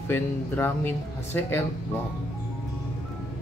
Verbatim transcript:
Vendramin H C l. Wow.